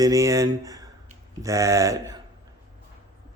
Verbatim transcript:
in that